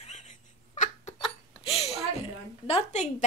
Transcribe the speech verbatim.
What have you done? Nothing bad.